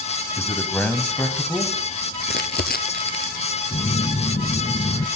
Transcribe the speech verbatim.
Is it a grand spectacle?